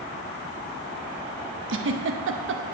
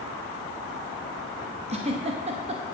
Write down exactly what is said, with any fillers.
(no speech)